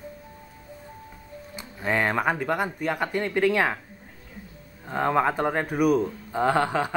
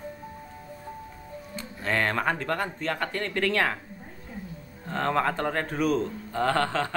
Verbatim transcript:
Eh, makan dimakan, diangkat ini piringnya. Uh, makan telurnya dulu. Uh,